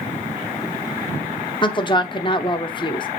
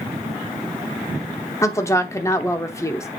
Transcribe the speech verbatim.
Uncle John could not well refuse.